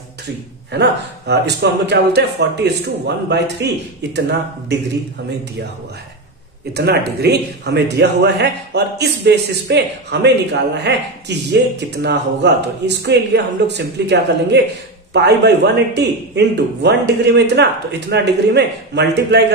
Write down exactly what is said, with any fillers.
Three, है ना। इसको हम लोग क्या बोलते हैं, forty is to one by three, इतना डिग्री हमें दिया हुआ है, इतना डिग्री हमें दिया हुआ है और इस बेसिस पे हमें निकालना है कि ये कितना होगा। तो इसके लिए हम लोग सिंपली क्या कर लेंगे, pi by one eighty into one degree में इतना, तो इतना डिग्री में मल्टीप्लाई